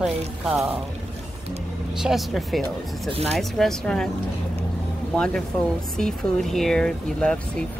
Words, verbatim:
place called Chesterfields. It's a nice restaurant, wonderful seafood here if you love seafood.